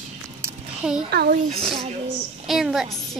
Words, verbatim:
Hey, always seven. And let's see.